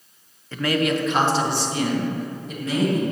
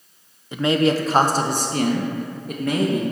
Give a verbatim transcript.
It may be at the cost of his skin, it may be